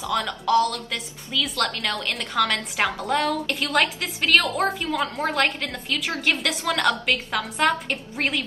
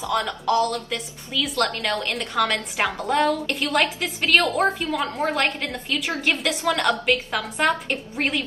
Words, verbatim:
on all of this, please let me know in the comments down below. If you liked this video or if you want more like it in the future, give this one a big thumbs up. It really